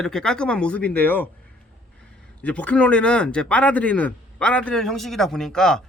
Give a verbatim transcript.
이렇게 깔끔한 모습인데요. 이제 버킷롤리는 이제 빨아들이는 빨아들이는 형식이다 보니까